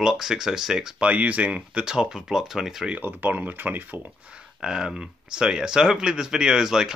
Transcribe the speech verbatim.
block six oh six by using the top of block twenty-three or the bottom of twenty-four. Um, so yeah, so hopefully this video is like